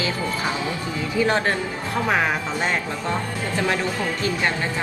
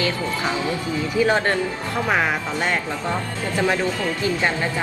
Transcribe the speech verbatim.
ของเขาเมื่อกี้ที่เราเดินเข้ามาตอนแรกแล้วก็จะมาดูของกินกันนะจ๊ะ